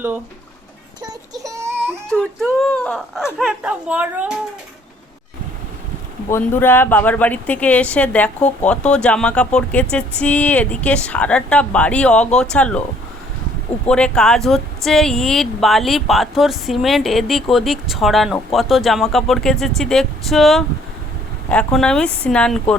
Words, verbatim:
লো টুটু এটা বড়। বন্ধুরা বাবার বাড়ির থেকে এসে দেখো কত জামা কাপড় কেচেছি, এদিকে সারাটা বাড়ি অগোছালো, উপরে কাজ হচ্ছে, ইট বালি পাথর সিমেন্ট এদিক ওদিক ছড়ানো, কত জামা কাপড় কেচেছি দেখছো। এখন আমি স্নান করব।